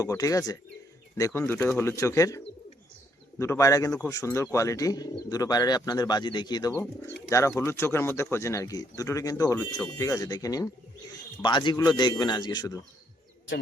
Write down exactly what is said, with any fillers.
ঠিক আছে, দেখুন দুটোই হলুদ চোখের। দুটো পায়রা কিন্তু খুব সুন্দর কোয়ালিটি। দুটো পায়রারই আপনাদের বাজি দেখিয়ে দেবো, যারা হলুদ চোখের মধ্যে খোঁজেন আর কি। দুটোরই কিন্তু হলুদ চোখ, ঠিক আছে, দেখে নিন। বাজিগুলো দেখবেন আজকে শুধু।